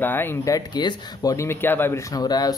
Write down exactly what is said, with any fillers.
रहा है। In that case body में क्या वाइब्रेशन हो रहा है